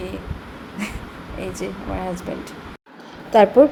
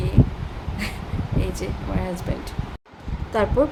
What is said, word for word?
এই যে আমার হাজব্যান্ড। তারপর